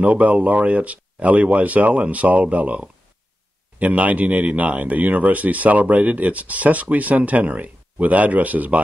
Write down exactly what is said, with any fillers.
Nobel laureates Elie Wiesel and Saul Bellow. In nineteen eighty-nine, the university celebrated its sesquicentenary with addresses by